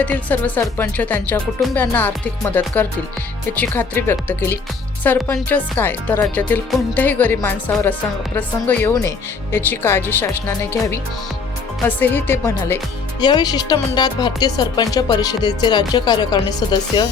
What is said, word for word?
तील सर्व सरपंच त्यांच्या कुटुंबियांना आर्थिक मदत करतील याची खात्री व्यक्त केली। सरपंचच काय तर राज्यातील कोणत्याही गरीब माणसावर प्रसंग येऊ नये याची काळजी शासनाने घ्यावी असेही ते म्हणाले। यावेळी शिष्टमंडळात भारतीय सरपंच परिषदेचे राज्य कार्यकारिणी सदस्य